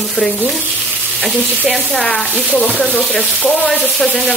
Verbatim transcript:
no franguinho. A gente tenta ir colocando outras coisas, fazendo